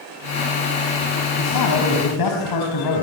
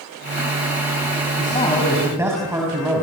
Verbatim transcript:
Oh, that's the part of the road.